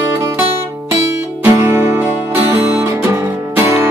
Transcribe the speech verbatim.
(no speech)